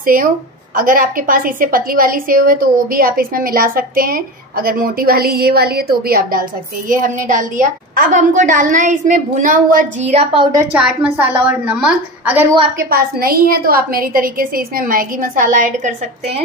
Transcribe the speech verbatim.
Save, अगर आपके पास इससे पतली वाली सेव है तो वो भी आप इसमें मिला सकते हैं, अगर मोटी वाली ये वाली है तो भी आप डाल सकते हैं। ये हमने डाल दिया। अब हमको डालना है इसमें भुना हुआ जीरा पाउडर, चाट मसाला और नमक। अगर वो आपके पास नहीं है तो आप मेरी तरीके से इसमें मैगी मसाला ऐड कर सकते हैं।